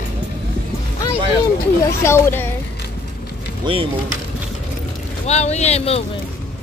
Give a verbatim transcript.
I am to your shoulder. We ain't moving. Why we ain't moving?